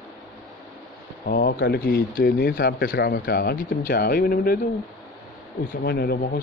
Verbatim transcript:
Oh, kalau kita ni sampai sekarang sekarang kita mencari benda-benda tu. Ui, kat mana dah aku